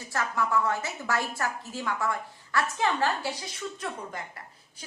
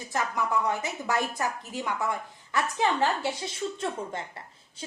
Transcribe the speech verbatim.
চাপ মাপা হয়, তাই তো, বায়ুর চাপ কি দিয়ে মাপা হয়। আজকে আমরা গ্যাসের সূত্র পড়বো একটা।